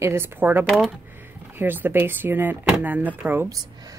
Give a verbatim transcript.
It is portable. Here's the base unit and then the probes.